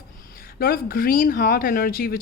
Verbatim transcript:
lot of green heart energy which